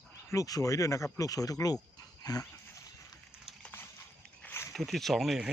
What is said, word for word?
ลูกสวยด้วยนะครับลูกสวยทุกลูกนะฮะชุดที่สองนี่